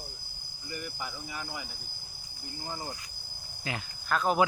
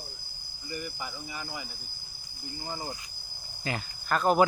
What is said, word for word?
เลยไปปาดเอางาหน่อยนะดึงนัวโหลดเนี่ยฮักเอาบ่